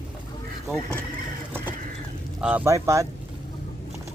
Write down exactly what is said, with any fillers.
Scope. Uh, bipod.